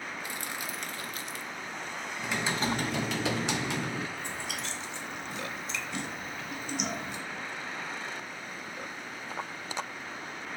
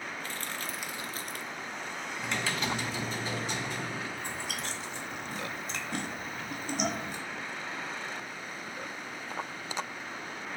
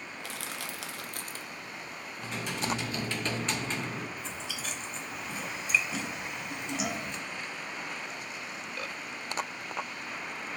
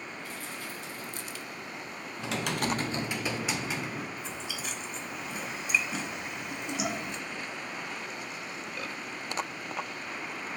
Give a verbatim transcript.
(no speech)